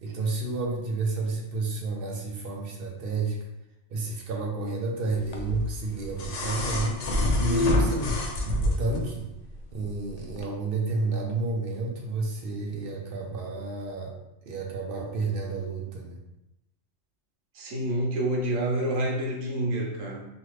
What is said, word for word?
Então, se o adversário se posicionasse de forma estratégica, você ficava correndo atrás dele, não conseguia avançar. E o tanque, em, em algum determinado momento, você ia acabar, ia acabar perdendo a luta, né? Sim, um que eu odiava era o Heimerdinger, cara.